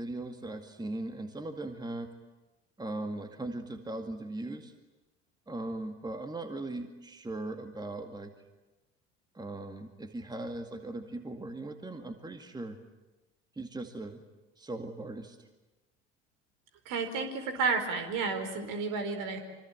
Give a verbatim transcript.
videos that I've seen, and some of them have um, like hundreds of thousands of views, um, but I'm not really sure about like um, if he has like other people working with him. I'm pretty sure he's just a solo artist. Okay, thank you for clarifying. Yeah, it wasn't anybody that I